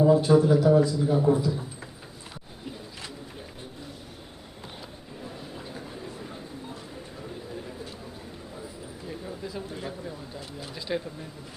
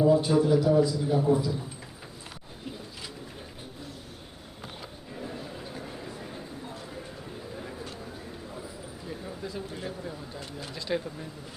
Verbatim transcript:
వాళ్ళు చేతులు ఎత్తవలసిందిగా కోరుతున్నాం.